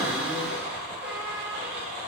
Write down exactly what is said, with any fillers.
(no speech)